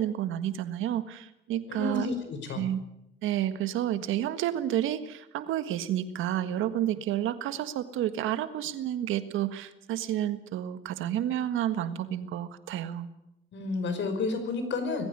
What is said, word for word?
는 건 아니잖아요. 음 그니까 그쵸, 그쵸. 네. 네. 그래서 이제 형제분들이 한국에 계시니까 여러분들께 연락하셔서 또 이렇게 알아보시는 게 또 사실은 또 가장 현명한 방법인 것 같아요. 음 맞아요. 그래서 보니까는